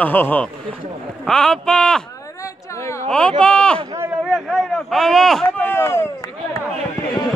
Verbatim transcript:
¡Opa! ¡Opa! ¡Vamos!